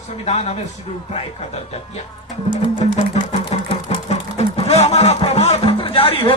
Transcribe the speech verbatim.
संविधान हमें schedule tribe का दर्जा दिया। जो हमारा प्रमाण पत्र जारी हो